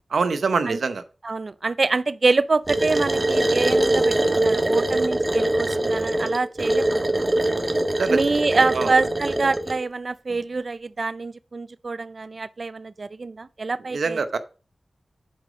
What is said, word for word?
అవును. నిజమండి. అన్ నిజంగా. అవును. అంటే, అంటే గెలుపొక్కటే మనకి ధ్యేయంగా పెట్టుకున్నారు. ఓటమి నుంచి గెలుపొస్తుందని అలా చేయలేకపోతున్నారు. నిజంగా. మీ ఆహ్, అవును. పర్సనల్‌గా అట్లా ఏమన్నా ఫెయిల్యూర్ అయ్యి దాని నుంచి పుంజుకోవడం గాని అట్లా ఏమన్నా జరిగిందా? ఎలా పైకి నిజంగా. క లేచారు?